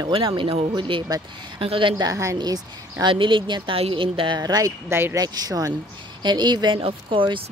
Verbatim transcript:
Wala may nahuhuli, but ang kagandahan is uh, nilid niya tayo in the right direction. And even of course